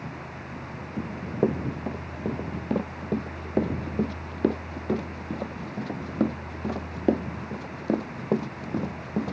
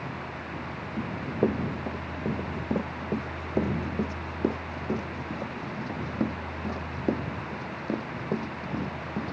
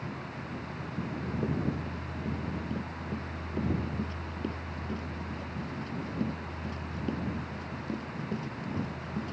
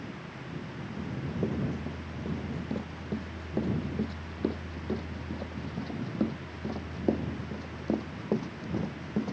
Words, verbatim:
(no speech)